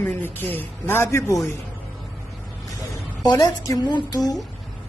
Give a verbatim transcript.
communiquer na biboy Paulette Kimuntu